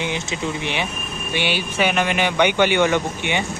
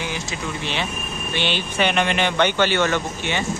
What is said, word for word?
Institute भी है। तो यहीं से ना मैंने बाइक वाली ओला बुक की है।